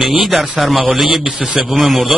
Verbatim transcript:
در سرمقاله بیست و سوم مرداد